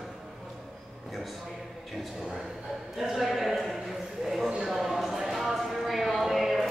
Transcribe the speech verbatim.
Yes, chance to go right. That's what I got to think.